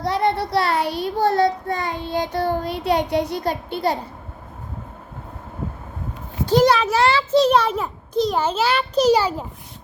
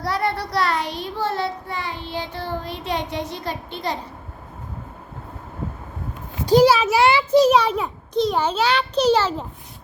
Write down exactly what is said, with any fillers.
बघा तो काही बोलत नाहीये, तुम्ही त्याच्याशी कट्टी करा. खिलौना खिलौना खिलौना खिलौना